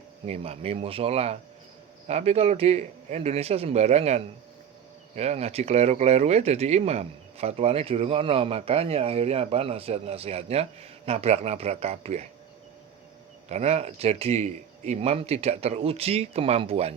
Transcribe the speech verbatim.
ngimami musola. Tapi kalau di Indonesia sembarangan, ya ngaji kleru-kleru jadi imam, fatwane dirungokno, makanya akhirnya apa nasihat-nasihatnya nabrak-nabrak kabeh. Karena jadi imam tidak teruji kemampuannya.